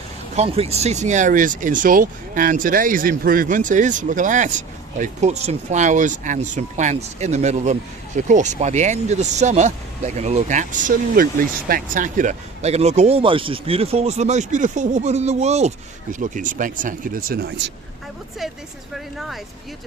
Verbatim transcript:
concrete seating areas installed, and today's improvement is, look at that, they've put some flowers and some plants in the middle of them. So of course by the end of the summer they're going to look absolutely spectacular. They're going to look almost as beautiful as the most beautiful woman in the world, who's looking spectacular tonight. I would say this is very nice, beautiful.